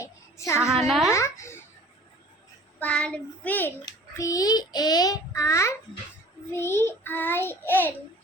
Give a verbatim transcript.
Sahana Parveen, P A R V I N.